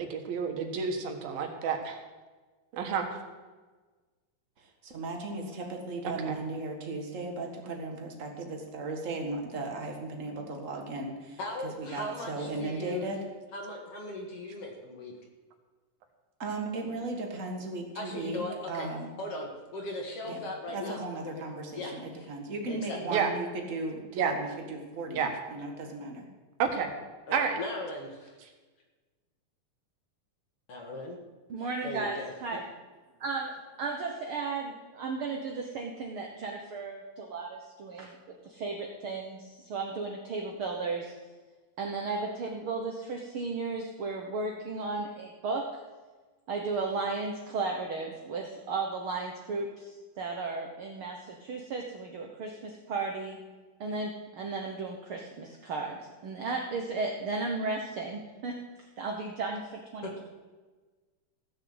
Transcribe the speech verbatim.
Like if we were to do something like that. Uh-huh. So matching is typically done okay. Monday or Tuesday, but to put it in perspective, it's Thursday, and the, I haven't been able to log in because we got so inundated. You, how, much, how many do you make a week? Um, it really depends week to week. You know what? Okay, um, hold on. We're going to shelve yeah, that right that's now. That's a whole other conversation. Yeah. It depends. You can exactly. make one, yeah. you could do ten, yeah. you could do forty. Yeah. You know, it doesn't matter. Okay. All right. Marilyn. Marilyn. Morning, guys. Hi. Um, I'll just add, I'm going to do the same thing that Jennifer Delato's doing with the favorite things. So I'm doing a table builders. And then I have a table builders for seniors. We're working on a book. I do a Lions collaborative with all the Lions groups that are in Massachusetts. And we do a Christmas party. And then, and then I'm doing Christmas cards. And that is it. Then I'm resting. I'll be done for twenty.